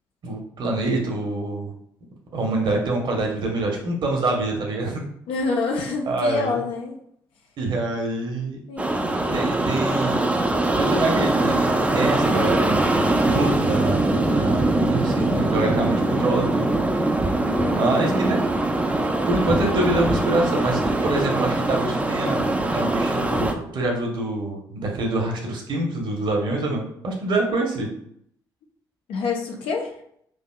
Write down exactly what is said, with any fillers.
o planeta, o, a humanidade ter uma qualidade de vida melhor, tipo um Thanos da vida, tá ligado? Pior, Aí, né? e aí tem, tem, como é que tem essa galera do, do grupo da, da medicina, a galera que realmente controla tudo, mas que, né, tudo pode ter teoria da conspiração, mas, por exemplo, aqui tá tinha, é um bicho, tu já viu do, daquele do rastros químicos do- dos aviões ou não? Acho que tu deve conhecer. Resto o quê?